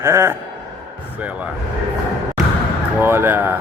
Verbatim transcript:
Села. Коля.